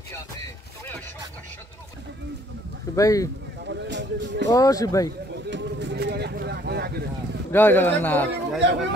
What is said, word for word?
भाई ओ शिव भाई जय जगन्नाथ।